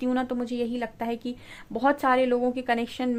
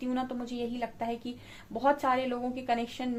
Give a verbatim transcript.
हूँ ना, तो मुझे यही लगता है कि बहुत सारे लोगों के कनेक्शन